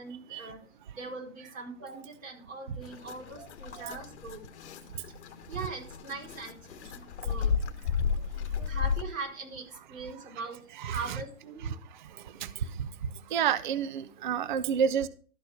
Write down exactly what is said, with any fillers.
and uh, there will be some pandit and all doing all those pujas. So yeah, it's nice actually. So have you had any experience about harvesting? Yeah, in uh, our villages